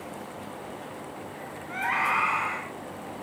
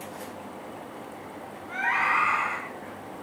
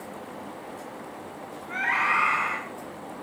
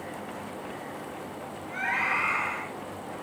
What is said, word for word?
(no speech)